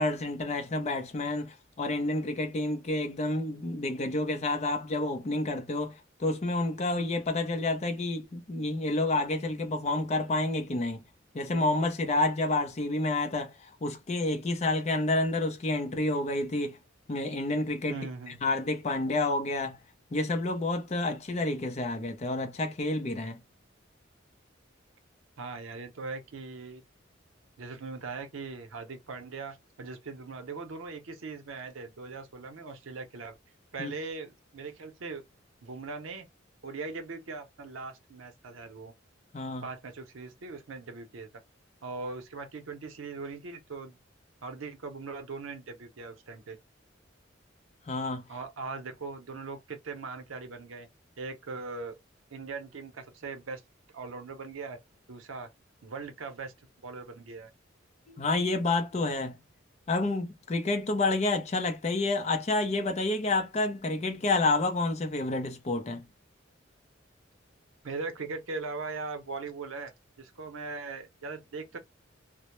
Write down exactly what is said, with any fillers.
International batsman और Indian cricket team के एकदम दिग्गजों के साथ आप जब ओपनिंग करते हो तो उसमें उनका ये पता चल जाता है कि ये ये लोग आगे चल के परफॉर्म कर पाएंगे कि नहीं। जैसे मोहम्मद सिराज जब आरसीबी में आया था, उसके एक ही साल के अंदर अंदर उसकी एंट्री हो गई थी इंडियन क्रिकेट टीम में। हम्म। हार्दिक पांड्या हो गया, ये सब लोग बहुत अच्छी तरीके से आ गए थे और अच्छा खेल भी रहे हैं। हाँ यार, ये तो है कि जैसे तुमने बताया कि हार्दिक पांड्या और जसप्रीत बुमराह, देखो दोनों एक ही सीरीज में आए थे दो हज़ार सोलह में ऑस्ट्रेलिया के खिलाफ। हम्म। पहले मेरे ख्याल से बुमराह ने ओडीआई डेब्यू किया, अपना लास्ट मैच था शायद वो, हाँ। पांच मैचों की सीरीज थी उसमें डेब्यू किया था। और उसके बाद टी ट्वेंटी सीरीज हो रही थी तो हार्दिक और बुमराह दोनों ने डेब्यू किया उस टाइम पे। हाँ। और आज देखो दोनों लोग कितने महान खिलाड़ी बन गए। एक अ, इंडियन टीम का सबसे बेस्ट ऑलराउंडर बन गया है, दूसरा वर्ल्ड का बेस्ट बॉलर बन गया है। हाँ, ये बात तो है। अब क्रिकेट तो बढ़ गया, अच्छा लगता है ये। अच्छा, ये बताइए कि आपका क्रिकेट के अलावा कौन से फेवरेट स्पोर्ट है? मेरा क्रिकेट के अलावा यार वॉलीबॉल है, जिसको मैं ज़्यादा देख तो